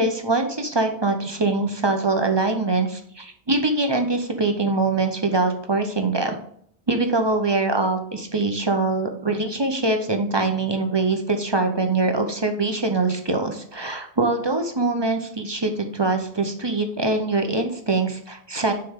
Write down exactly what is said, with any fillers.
Because once you start noticing subtle alignments, you begin anticipating moments without forcing them. You become aware of spiritual relationships and timing in ways that sharpen your observational skills. While those moments teach you to trust the street and your instincts set